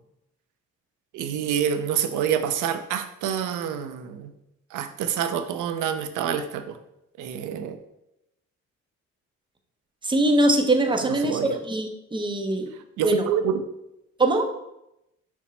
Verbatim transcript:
y no se podía pasar hasta, hasta esa rotonda donde estaba la estatua. Eh, Sí, no, sí tienes razón no en se eso. podía. Y, y Yo fui bueno, por, ¿cómo?